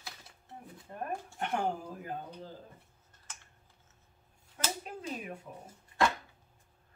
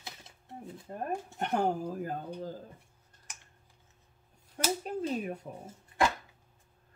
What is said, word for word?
There we go. Oh, y'all, look. Freaking beautiful.